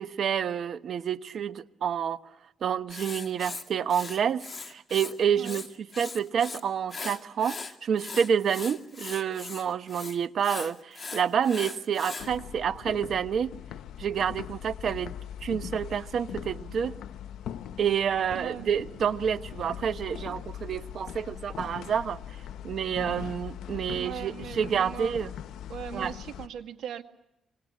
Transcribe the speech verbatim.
J'ai fait, heu, mes études en dans une université anglaise et et je me suis fait peut-être en quatre ans, je me suis fait des amis. Je je m'en je m'ennuyais pas, heu, là-bas, mais c'est après c'est après les années, j'ai gardé contact avec qu'une seule personne, peut-être deux et heu, Ouais. des d'anglais, tu vois? Après j'ai j'ai rencontré des Français comme ça par hasard, mais hem, mais Ouais, j'ai mais j'ai mais gardé, moi heu ouais, moi ouais. aussi quand j'habitais à L